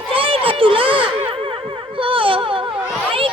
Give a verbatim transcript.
तुला हो